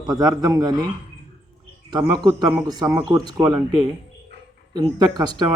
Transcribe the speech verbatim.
పదార్థం కానీ తమకు తమకు సమకూర్చుకోవాలంటే ఎంత కష్టం